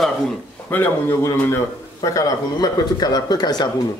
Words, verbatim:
Pour nous. Mais les gens qui ont fait pour nous, mais tout cas, peu ça pour nous.